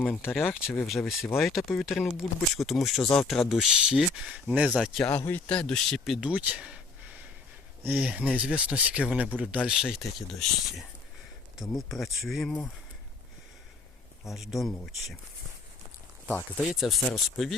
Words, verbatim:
В коментарях, чи ви вже висіваєте повітряну бульбочку, тому що завтра дощі, не затягуйте, дощі підуть. І неізвісно, скільки вони будуть далі йти, ті дощі. Тому працюємо аж до ночі. Так, здається, все розповів.